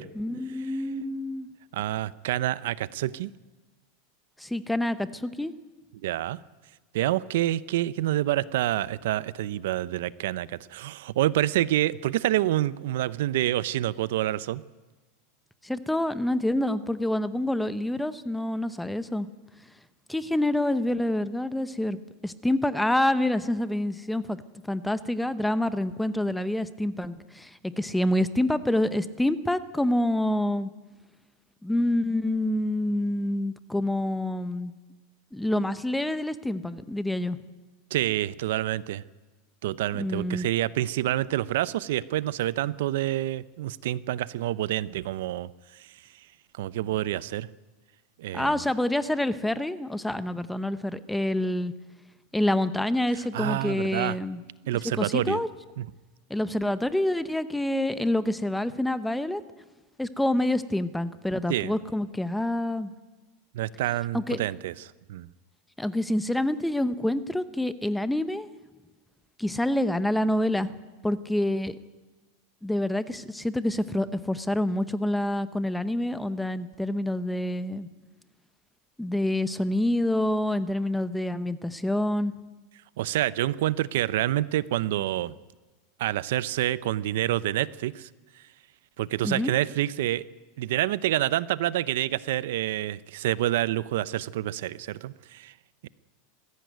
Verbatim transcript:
Mm. Uh, Kana Akatsuki. Sí, Kana Akatsuki. Ya. Veamos qué, qué, qué nos depara esta, esta, esta diva de la Kana Akatsuki. Hoy parece que... ¿Por qué sale un- una cuestión de Oshinoko, toda la razón? ¿Cierto? No entiendo, porque cuando pongo los libros no, no sale eso. ¿Qué género es Violet Evergarden? Cyber... Steampunk. Ah, mira, ciencia ficción fac- fantástica, drama, reencuentro de la vida, steampunk. Es que sí, es muy steampunk, pero steampunk como... mm, como lo más leve del steampunk, diría yo. Sí, totalmente. Totalmente. Porque Mm, sería principalmente los brazos y después no se ve tanto de un steampunk así como potente, como, como qué podría ser. Ah, o Eh, sea, podría ser el ferry. O sea, no, perdón, no el ferry. El, en la montaña, ese como ah, ¿verdad? que... El Ese observatorio. cosito. Mm. El observatorio, yo diría que en lo que se va al final Violet es como medio steampunk, pero tampoco es Sí, como que, ah... no es tan Aunque, potente eso. Mm. aunque sinceramente yo encuentro que el anime quizás le gana a la novela, porque de verdad que s- siento que se fro- esforzaron mucho con la, con el anime, onda en términos de, de sonido, en términos de ambientación. O sea, yo encuentro que realmente cuando al hacerse con dinero de Netflix, porque tú sabes que Ujú. Netflix eh, literalmente gana tanta plata que tiene que hacer, eh, que se puede dar el lujo de hacer su propia serie, ¿cierto?